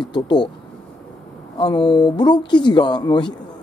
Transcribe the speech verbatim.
と、あのブログ記事がの